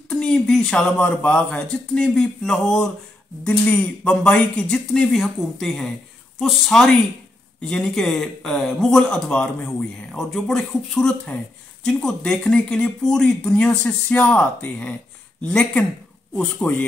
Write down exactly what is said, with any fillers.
जितनी भी शालीमार बाग है, जितनी भी लाहौर, दिल्ली, बम्बई की जितनी भी हुकूमतें हैं वो सारी यानी कि मुगल अदवार में हुई हैं और जो बड़े खूबसूरत हैं, जिनको देखने के लिए पूरी दुनिया से सियाह आते हैं, लेकिन उसको ये